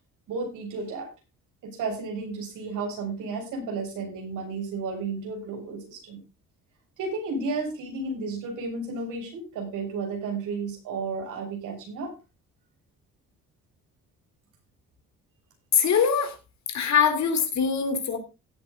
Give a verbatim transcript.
Both need to adapt. It's fascinating to see how something as simple as sending money is evolving into a global system. Do you think India is leading in digital payments innovation compared to other countries, or are we catching up? So, you know, have you seen for